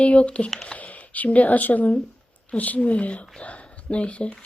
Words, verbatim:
yoktur. Şimdi açalım. Açılmıyor ya. Neyse.